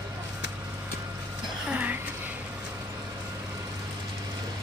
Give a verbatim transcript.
আর